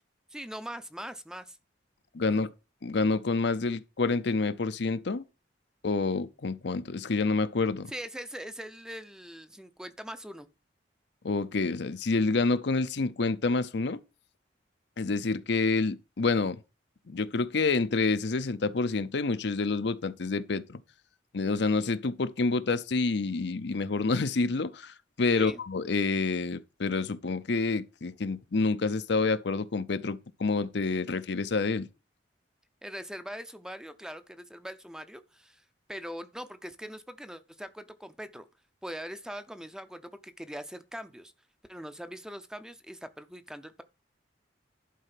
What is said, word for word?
Sí, no más, más, más. ¿Ganó, ganó con más del cuarenta y nueve por ciento o con cuánto? Es que ya no me acuerdo. Sí, ese es, es el, el cincuenta más uno. Ok, o sea, si él ganó con el cincuenta más uno, es decir que él, bueno, yo creo que entre ese sesenta por ciento hay muchos de los votantes de Petro. Eh, O sea, no sé tú por quién votaste y, y mejor no decirlo, pero, Sí. eh, pero supongo que, que, que nunca has estado de acuerdo con Petro como te refieres a él. En reserva de sumario, claro que es reserva de sumario, pero no, porque es que no es porque no esté de acuerdo con Petro. Puede haber estado al comienzo de acuerdo porque quería hacer cambios, pero no se han visto los cambios y está perjudicando el país.